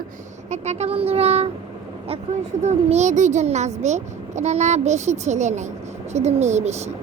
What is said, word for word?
Tata বন্ধুরা, এখন শুধু মেয়ে দুইজন নাচবে, কেননা বেশি ছেলে নাই, শুধু মেয়ে বেশি।